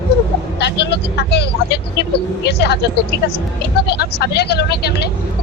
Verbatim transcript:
তার জন্য কি থাকে হাজার তো এসে হাজার তো ঠিক আছে, এইভাবে আর সাবিরা গেল না কেমনে?